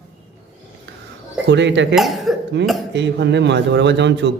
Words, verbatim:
করে এটাকে তুমি এইখানে মাঝ বরাবর যেমন চোখ